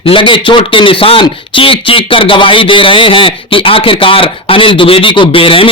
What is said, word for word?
लगे चोट के निशान चीख चीख कर गवाही दे रहे हैं कि आखिरकार अनिल द्विवेदी को बेरहमी